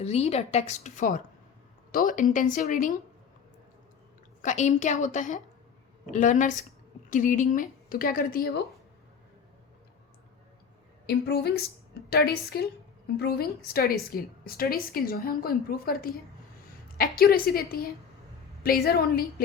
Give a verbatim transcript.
Read a text for. तो intensive reading का M क्या होता है लर्नर्स की रीडिंग में? तो क्या करती है वो? Improving study skill, improving study skill, study skill जो है उनको इम्प्रूव करती है। एक्यूरेसी देती है, प्लेजर ओनली,